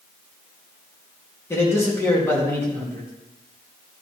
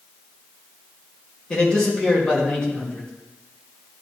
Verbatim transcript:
It had disappeared by the nineteen hundreds.